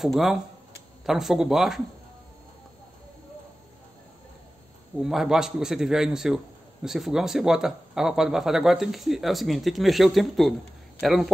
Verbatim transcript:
Fogão, tá no fogo baixo, o mais baixo que você tiver aí no seu, no seu fogão, você bota a água quando vai fazer. Agora tem que, é o seguinte, tem que mexer o tempo todo. Ela não pode